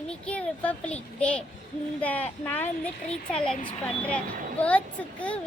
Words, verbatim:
இன்னைக்கு ரிப்பப்ளிக் டே. இந்த நான் வந்து ட்ரீ சேலஞ்ச் பண்ணுறேன். பேர்ட்ஸுக்கு